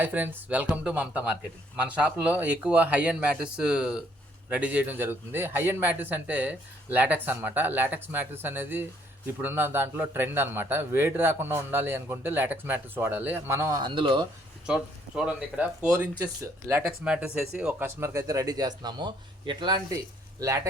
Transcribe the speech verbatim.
Hi friends, welcome to Mamata marketing. మన షాప్లో ఎక్కువ హై అండ్ మ్యాట్రిక్స్ రెడీ చేయడం జరుగుతుంది. హై అండ్ మ్యాట్రిక్స్ అంటే లాటెక్స్ అనమాట. లాటెక్స్ మ్యాట్రిక్స్ అనేది ఇప్పుడున్న దాంట్లో ట్రెండ్ అనమాట. వేడి రాకుండా ఉండాలి అనుకుంటే లాటెక్స్ మ్యాట్రిక్స్ వాడాలి. మనం అందులో చూ చూడండి ఇక్కడ ఫోర్ ఇంచెస్ లాటెక్స్ మ్యాట్రిక్స్ వేసి ఒక కస్టమర్కి అయితే రెడీ చేస్తున్నాము. ఇట్లాంటి లాటెక్స్